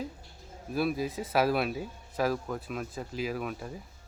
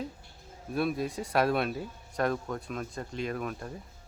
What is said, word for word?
Zoom చేసి చదవండి, చదువుకోవచ్చు, మంచిగా క్లియర్గా ఉంటుంది.